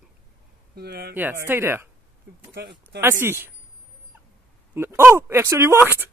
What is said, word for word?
Yeah, stay there. Assis. Oh, actually walked.